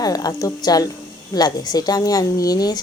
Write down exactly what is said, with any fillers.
আর আতপ চাল লাগে, সেটা আমি নিয়ে নিয়েছি।